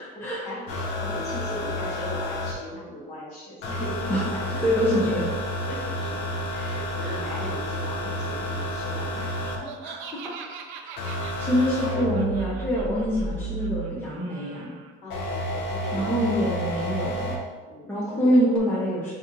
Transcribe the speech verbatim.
还我的亲戚我家就不爱吃，他们也不爱吃，所以所以都是你的。真的是不容易啊！对啊，我很喜欢吃那个杨梅呀、啊，然后也没有，然后空运过来的有时